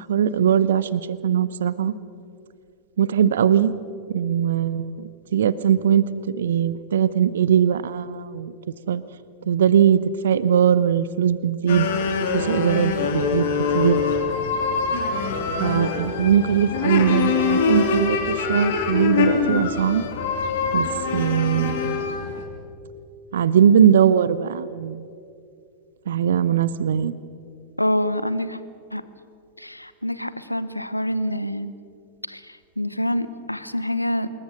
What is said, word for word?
اختار الايجار ده عشان شايفه ان هو بصراحه متعب قوي، وتيجي at some point بتبقي محتاجه تنقلي بقى وتفضلي تدفعي ايجار والفلوس بتزيد، فلوس الايجار بتزيد مكلف قوي. ممكن تبقى الشهر كلهم دلوقتي بقى صعب، بس قاعدين بندور بقى في حاجة مناسبة يعني. اه عندك حق عندك حق فعلا في حوار ان ان فعلا احسن حاجة